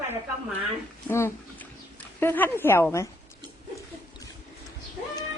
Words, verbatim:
ไปแล้วก็มาอืมคือขั้นแถวไหม